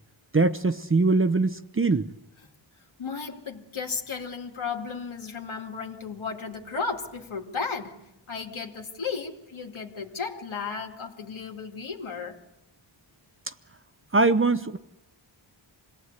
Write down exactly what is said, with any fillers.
That's a C E O level skill. My biggest scheduling problem is remembering to water the crops before bed. I get the sleep, you get the jet lag of the global gamer. I once